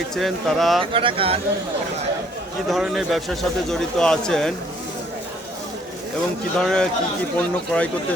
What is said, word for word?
দেখছেন তারা কি ধরনের ব্যবসার সাথে জড়িত আছেন এবং কি ধরনের কি কি পণ্য ক্রয় করতে